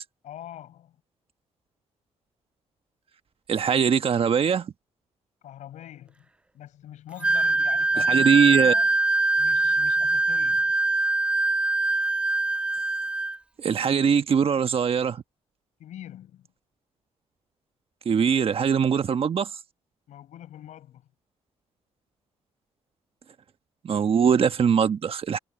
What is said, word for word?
اه. الحاجة دي كهربية. كهربية، بس مش مصدر يعني الحاجة الكهرباء دي بتاعتها مش مش أساسية. الحاجة دي كبيرة ولا صغيرة؟ كبيرة. كبيرة. الحاجة دي موجودة في المطبخ. موجودة في المطبخ. موجودة في المطبخ.